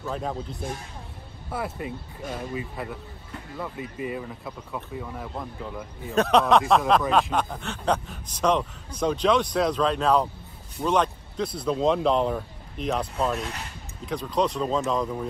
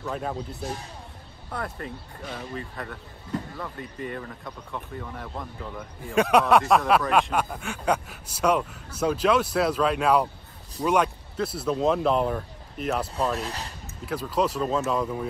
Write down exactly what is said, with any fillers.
right now, would you say? I think uh, we've had a lovely beer and a cup of coffee on our one dollar E O S party celebration. So, so Joe says right now, we're like, this is the one dollar E O S party because we're closer to one dollar than we